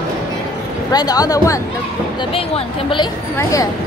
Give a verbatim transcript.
Right, the other one, the, the big one, Kimberly, right here.